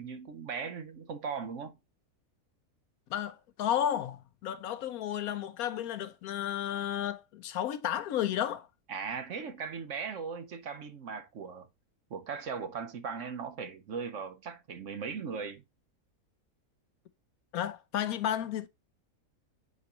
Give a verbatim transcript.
như cũng bé thôi, cũng không to mà đúng không? Ba, to. Đợt đó tôi ngồi là một cabin là được uh, sáu hay tám người gì đó. À thế là cabin bé thôi, chứ cabin mà của của cáp treo của Phan Xi Păng ấy nó phải rơi vào chắc phải mười mấy người. À, Fansipan thì